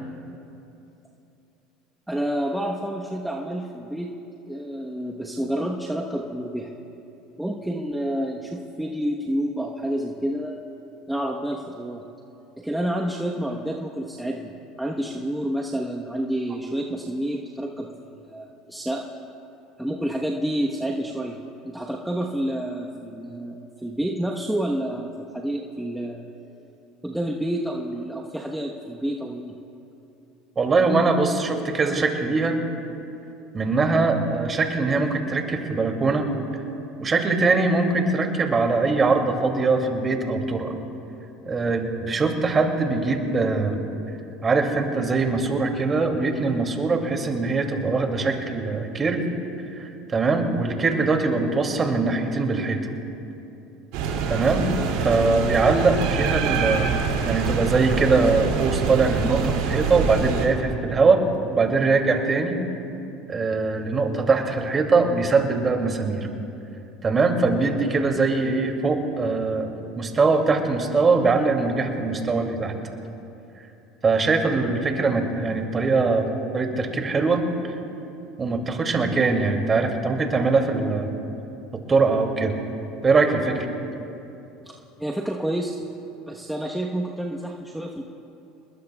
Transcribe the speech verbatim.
انا بعرف اعمل شويه اعمال في البيت، آه، بس ما جربتش اركب المرجحة. ممكن آه، نشوف فيديو يوتيوب او حاجه زي كده نعرض بيها الخطوات. لكن انا عندي شويه معدات ممكن تساعدني، عندي شنيور مثلا، عندي شويه مسامير بتتركب في ال- في السقف. فممكن الحاجات دي تساعدني شويه. انت هتركبها في ال في ال في البيت نفسه، ولا في الحديقه في ال- قدام البيت، او او في حديقه في البيت، او ايه؟ والله هو انا بص شفت كذا شكل ليها. منها آه، شكل ان هي ممكن تركب في بلكونه، وشكل تاني ممكن تركب على اي عارضه فاضيه في البيت او طرقه. آه، شفت حد بيجيب آه، عارف انت زي ماسوره كده، ويتني الماسوره بحيث ان هي تبقى واخده شكل آه، كيرف. تمام، والكيرف دوت يبقى متوصل من ناحيتين بالحيطه. تمام، فبيعلق فيها ال يعني تبقى زي كده قوس طالع من نقطة في الحيطة، وبعدين لافف في الهواء، وبعدين راجع تاني آه لنقطة تحت في الحيطة، ويثبت بقى بمسامير. تمام، فبيدي كده زي ايه فوق آه مستوى وتحت مستوى، وبيعلق المرجحة في المستوى اللي تحت. فشايف الفكرة مت- يعني الطريقة طريقة تركيب حلوة، وما بتاخدش مكان. يعني انت عارف انت ممكن تعملها في ال- في الطرقة او كده. ايه رأيك في الفكرة؟ هي فكره كويسه، بس انا شايف ممكن تعمل زحمه شويه في